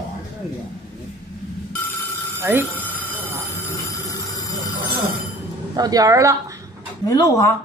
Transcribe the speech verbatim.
哎，到点儿了，没漏哈。